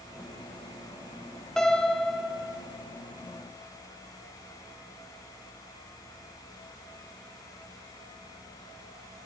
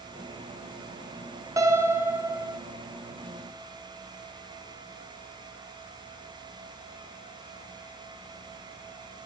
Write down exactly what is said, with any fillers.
(no speech)